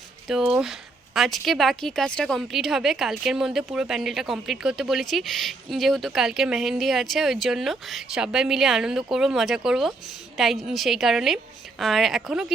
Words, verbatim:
তো আজকে বাকি কাজটা কমপ্লিট হবে, কালকের মধ্যে পুরো প্যান্ডেলটা কমপ্লিট করতে বলেছি, যেহেতু কালকে মেহেন্দি আছে ওই জন্য সবাই মিলে আনন্দ করব, মজা করব, তাই সেই কারণে। আর এখনও